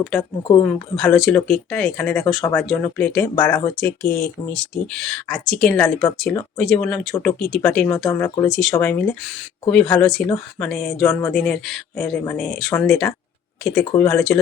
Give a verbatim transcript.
খুবটা খুব ভালো ছিল কেকটা। এখানে দেখো সবার জন্য প্লেটে বাড়া হচ্ছে কেক, মিষ্টি আর চিকেন ললিপপ ছিল। ওই যে বললাম ছোট কিটি পার্টির মতো আমরা করেছি সবাই মিলে, খুবই ভালো ছিল। মানে জন্মদিনের মানে সন্ধ্যেটা খেতে খুবই ভালো ছিল।